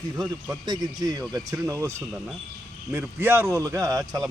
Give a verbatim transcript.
ఈరోజు ప్రత్యేకించి ఒక చిరునవ్వు వస్తుందన్న. మీరు పిఆర్ఓలుగా చాలా